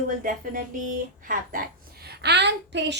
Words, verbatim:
you will definitely have that. And patience.